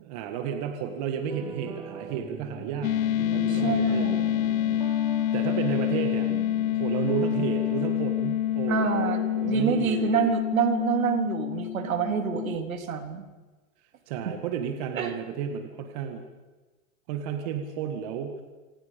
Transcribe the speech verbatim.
อ่าเราเห็นแต่ผลเรายังไม่เห็นเหตุหาเหตุก็หายากแต่ถ้าเป็นในประเทศเนี่ยโหเรารู้ทั้งเหตุรู้ทั้งผลโอ้ดีไม่ดีคือนั่งนั่งนั่งนั่งอยู่มีคนเอามาให้ดูเองด้วยซ้ำใช่เพราะเดี๋ยวนี้การเมืองในประเทศมันค่อนข้างค่อนข้างเข้มข้นแล้ว